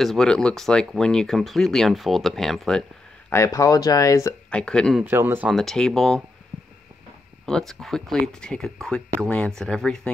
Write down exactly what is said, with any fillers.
is what it looks like when you completely unfold the pamphlet. I apologize, I couldn't film this on the table. Let's quickly take a quick glance at everything